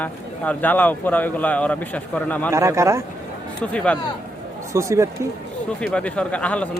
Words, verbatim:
আর জ্বালাও পোড়াও এগুলা ওরা বিশ্বাস করে না। কারা কারা? সুফিবাদ। সুফিবাদ কি? সুফিবাদী সরকার আহলে